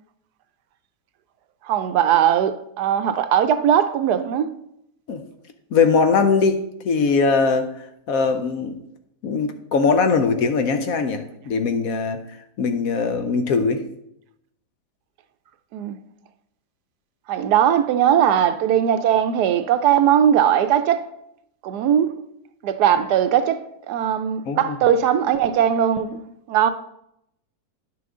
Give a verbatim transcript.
Hòn vợ uh, hoặc là ở dốc lết cũng được nữa. Về món ăn đi thì uh, uh, có món ăn nào nổi tiếng ở Nha Trang nhỉ, để mình uh, mình uh, mình thử ấy. Ừ. Hồi đó tôi nhớ là tôi đi Nha Trang thì có cái món gỏi cá trích cũng được làm từ cá trích um, bắt tươi sống ở Nha Trang luôn, ngon.